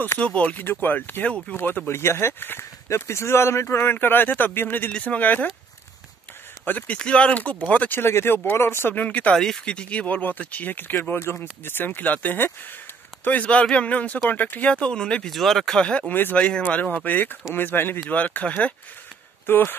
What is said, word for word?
उसमें बॉल की जो क्वालिटी है वो भी बहुत बढ़िया है। जब पिछली बार हमने टूर्नामेंट कराए थे तब भी हमने दिल्ली से मंगाए थे, और जब पिछली बार हमको बहुत अच्छे लगे थे वो बॉल और सबने उनकी तारीफ की थी कि बॉल बहुत अच्छी है, क्रिकेट बॉल जो हम जिससे हम खिलाते हैं। तो इस बार भी हमने उनसे कांटेक्ट किया तो उन्होंने भिजवा रखा है। उमेश भाई है हमारे वहाँ पे, एक उमेश भाई ने भिजवा रखा है। तो